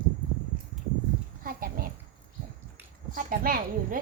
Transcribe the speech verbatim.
พ่อแต่แม่พ่อแต่แม่อยู่ด้วย